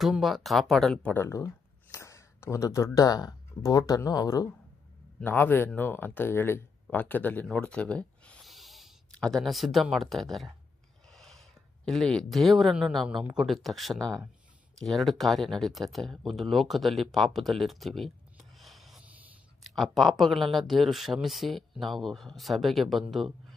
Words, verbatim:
ತುಂಬ ಕಾಪಾಡಲ್ಪಡಲು ಒಂದು ದೊಡ್ಡ ಬೋಟನ್ನು ಅವರು ನಾವೆಯನ್ನು ಅಂತ ಹೇಳಿ ವಾಕ್ಯದಲ್ಲಿ ನೋಡ್ತೇವೆ, ಅದನ್ನು ಸಿದ್ಧ ಮಾಡ್ತಾ ಇದ್ದಾರೆ. ಇಲ್ಲಿ ದೇವರನ್ನು ನಾವು ನಂಬ್ಕೊಂಡಿದ್ದ ತಕ್ಷಣ ಎರಡು ಕಾರ್ಯ ನಡೀತೈತೆ. ಒಂದು, ಲೋಕದಲ್ಲಿ ಪಾಪದಲ್ಲಿರ್ತೀವಿ, ಆ ಪಾಪಗಳನ್ನೆಲ್ಲ ದೇವರು ಕ್ಷಮಿಸಿ ನಾವು ಸಭೆಗೆ ಬಂದು